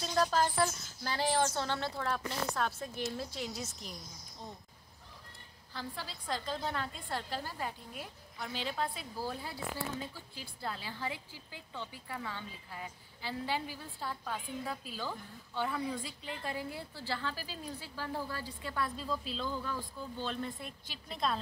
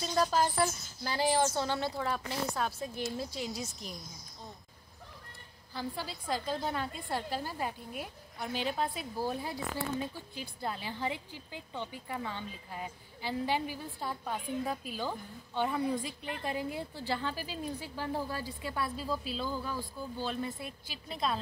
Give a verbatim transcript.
In the parcel मैंने और सोनम ने थोड़ा अपने हिसाब से गेम में चेंजेस किए हैं। ओ। हम सब एक सर्कल बना के सर्कल में बैठेंगे और मेरे पास एक बोल है जिसमें हमने कुछ चिट्स डाले हैं। हर एक चिट पे एक टॉपिक का नाम लिखा है and then we will start passing the pillow और हम म्यूज़िक प्ले करेंगे। तो जहाँ पे भी म्यूज़िक बंद होगा जिसके पास भी वो पिलो होगा उसको बोल में से एक चिट निकालना